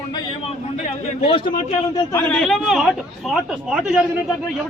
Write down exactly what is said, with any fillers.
post మాట్లాడాలని తెలుసు spot spot spot జరిగినట్టు